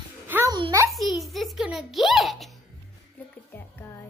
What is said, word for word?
How messy is this gonna get? Look at that, guys.